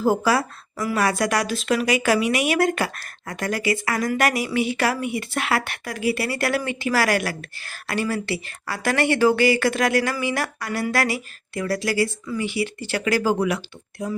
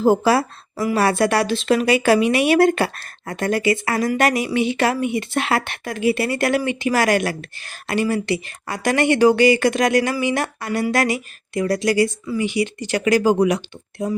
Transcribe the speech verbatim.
हो का? मग माझा दादूस पण काही कमी नाही आहे बरं का. आता लगेच आनंदाने मिहिका मिहीरचा हात हातात घेते आणि त्याला मिठी मारायला लागते आणि म्हणते, आता ना हे दोघे एकत्र आले ना मी ना आनंदाने. तेवढ्यात लगेच मिहीर तिच्याकडे बघू लागतो. तेव्हा